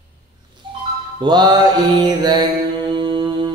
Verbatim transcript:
وإذا